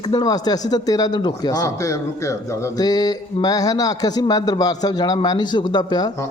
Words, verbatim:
ਇੱਕ ਦਿਨ ਵਾਸਤੇ ਅਸੀਂ ਤਾਂ ਤੇਰਾਂ ਦਿਨ ਰੁਕਿਆ ਸੀ। ਹਾਂ ਤੇ ਰੁਕਿਆ ਜ਼ਿਆਦਾ ਤੇ ਮੈਂ ਹੈ ਨਾ ਆਖਿਆ ਸੀ ਮੈਂ ਦਰਬਾਰ ਸਾਹਿਬ ਜਾਣਾ, ਮੈਂ ਨਹੀਂ ਸੁੱਕਦਾ ਪਿਆ।